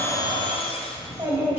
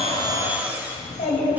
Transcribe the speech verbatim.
I did.